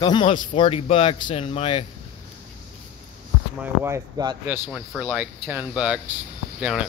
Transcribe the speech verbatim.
almost forty bucks, and my my wife got this one for like ten bucks down at